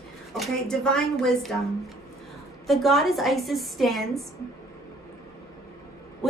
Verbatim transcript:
Okay, divine wisdom. The goddess Isis stands